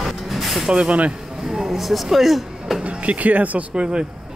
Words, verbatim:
O que você tá levando aí? Essas coisas. O que que é essas coisas aí?